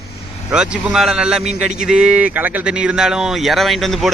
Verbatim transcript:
ரோச்சி பூங்கால நல்லா மீன் கடிக்குது. கலக்கல் தண்ணி இருந்தாலும் இற வாங்கிட்டு வந்து போடு.